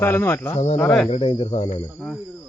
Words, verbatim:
ഭയങ്കര ഡേഞ്ചർ സാധനമാണ്.